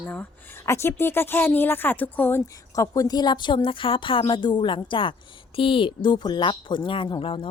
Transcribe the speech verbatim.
เนาะอ่ะคลิปนี้ก็แค่นี้ละค่ะทุกคนขอบคุณที่รับชมนะคะพามาดูหลังจากที่ดูผลลัพธ์ผลงานของเราเนาะ